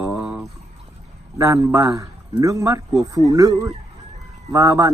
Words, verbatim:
Đàn bà, nước mắt của phụ nữ. Và bạn